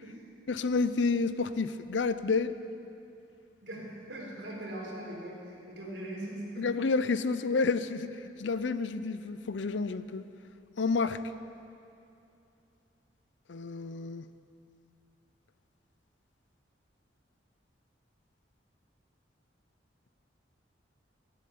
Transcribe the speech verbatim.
Personnalité sportive, Gareth Bale, Gabriel Jesus, ouais, je, je l'avais, mais je me dis, il faut que je change un peu. En marque, euh,